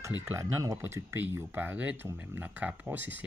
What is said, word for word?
clic là-dedans, on va prendre tout pays au paraître ou même dans Capos, si c'est